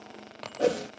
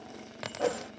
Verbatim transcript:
(no speech)